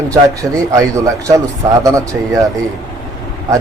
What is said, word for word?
పంచాక్షరి ఐదు లక్షలు సాధన చెయ్యాలి.